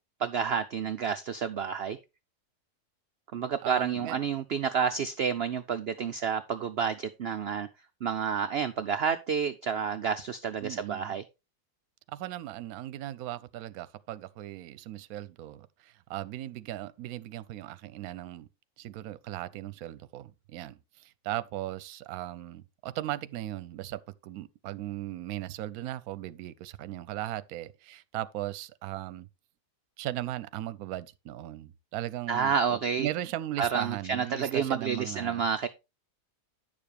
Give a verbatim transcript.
paghahati ng gastos sa bahay? Kumbaga Ah, parang yung me ano yung pinakasistema niyo pagdating sa pagbu-budget ng, ah, mga ayan paghahati tsaka gastos talaga sa mm. bahay? Ako naman, ang ginagawa ko talaga kapag ako'y sumisweldo, ah, binibigyan binibigyan ko yung aking ina ng siguro kalahati ng suweldo ko, 'yan. Tapos, um, automatic na 'yun basta 'pag kum 'pag may nasuweldo na ako, bibigay ko sa kanya yung kalahati. Tapos, um, siya naman ang magba-budget noon. Talagang Ah, 'pag okey. meron siyang Parang listahan, siya na talaga naglilista yung siya ng maglilista mga ng mga ki